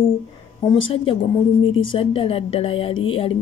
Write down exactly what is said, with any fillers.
omusajja gwe mulumiriza ddala ddala yali yali